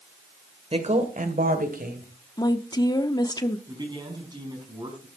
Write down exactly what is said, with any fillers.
Pickle and barbecue. My dear Mister Wie ben jij die met Word